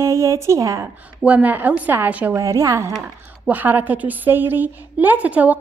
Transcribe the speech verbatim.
آياتها وما أوسع شوارعها، وحركة السير لا تتوقف